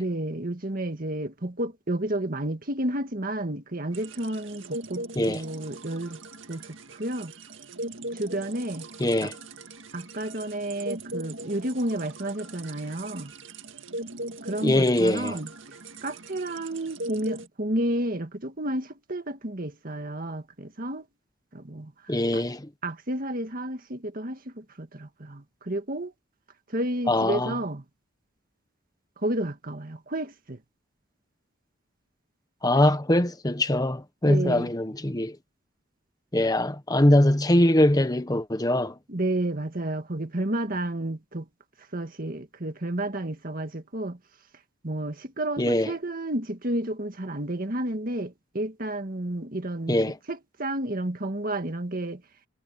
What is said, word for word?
네, 요즘에 이제 벚꽃 여기저기 많이 피긴 하지만 그 양재천 벚꽃도 예, 여기도 좋고요. 주변에 아, 예, 아까 전에 그 유리공예 말씀하셨잖아요. 예, 그런 예, 것처럼 카페랑 공예, 공예 이렇게 조그만 샵들 같은 게 있어요. 그래서 그러니까 뭐 악, 예. 액세서리 사시기도 하시고 그러더라고요. 그리고 저희 아, 집에서 거기도 가까워요. 코엑스. 아, 코엑스 좋죠. 코엑스 네, 가면은 저기, 예, 아, 앉아서 책 읽을 때도 있고, 그죠? 네, 맞아요. 거기 별마당 독서실 그 별마당 있어가지고 뭐 시끄러워서 예, 책은 집중이 조금 잘 안 되긴 하는데 일단 이런 예, 책장 이런 경관 이런 게